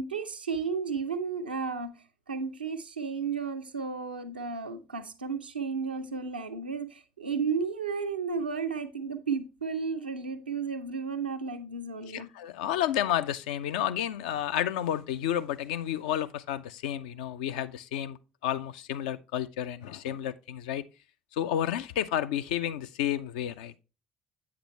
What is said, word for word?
countries change, even uh, countries change also, the customs change also, language, anywhere in the world I think the people, relatives, everyone are like this only. Yeah, all of them are the same. You know, again, uh, I don't know about the Europe, but again, we all of us are the same. You know, we have the same, almost similar culture and similar things, right? So our relative are behaving the same way, right?